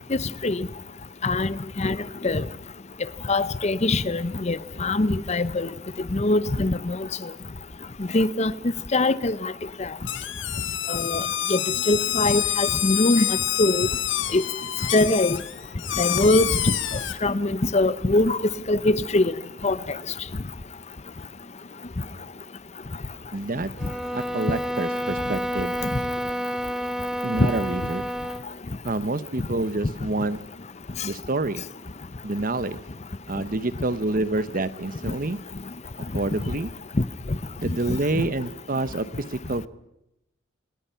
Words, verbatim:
History and Character, a first edition, a family Bible with notes in the margin. These are historical artifacts. Uh, a digital file has no much soul, it's sterile, divorced from its uh, own physical history and context. That's a collector's perspective, not a reader. Uh, most people just want the story, the knowledge. Uh, digital delivers that instantly, affordably. The delay and cost of physical